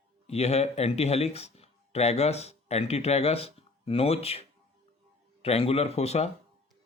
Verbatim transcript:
यह है anti helix, tragus, anti tragus, नोच, ट्रायंगुलर फोसा।